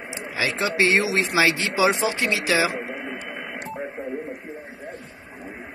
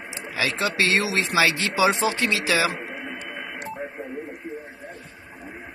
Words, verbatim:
I copy you with my dipole forty meter.